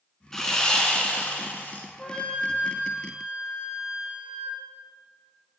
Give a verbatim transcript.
(no speech)